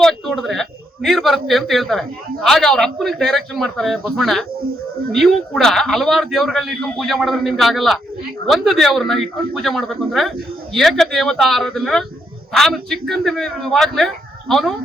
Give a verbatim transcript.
ತೋಡಿದ್ರೆ ನೀರು ಬರುತ್ತೆ ಅಂತ ಹೇಳ್ತಾರೆ. ಆಗ ಅವ್ರ ಅಪ್ಪನಿಗೆ ಡೈರೆಕ್ಷನ್ ಮಾಡ್ತಾರೆ, ಬಸವಣ್ಣ ನೀವು ಕೂಡ ಹಲವಾರು ದೇವರುಗಳನ್ನ ಇಟ್ಕೊಂಡು ಪೂಜೆ ಮಾಡಿದ್ರೆ ನಿಮ್ಗೆ ಆಗಲ್ಲ, ಒಂದು ದೇವ್ರನ್ನ ಇಟ್ಕೊಂಡು ಪೂಜೆ ಮಾಡ್ಬೇಕು ಅಂದ್ರೆ ಏಕ ದೇವತಾ ಆರಾಧನೆ. ತಾನು ಚಿಕ್ಕಂದಿರುವಾಗ್ಲೇ ಅವನು